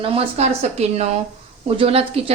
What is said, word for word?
नमस्कार सखींनो, उज्ज्वलाच किचन